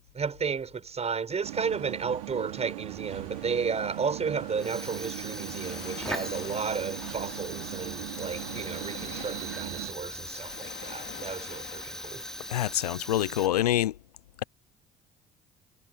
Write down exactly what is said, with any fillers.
have things with signs. It is kind of an outdoor type museum, but they uh, also have the Natural History Museum, which has a lot of fossils and like you know reconstructed dinosaurs and stuff like that. That was really freaking cool. That sounds really cool. Any